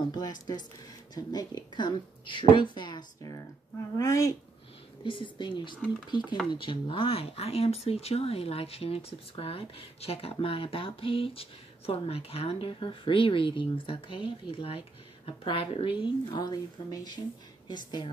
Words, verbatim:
Bless this to make it come true faster. All right. This has been your sneak peek into July. I am Sweet Joy. Like, share, and subscribe. Check out my About page for my calendar for free readings, okay? If you'd like a private reading, all the information is there.